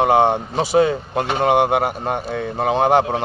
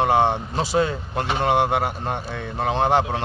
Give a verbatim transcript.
La, no sé cuándo no la, dará, na, eh, no la van a dar, pero no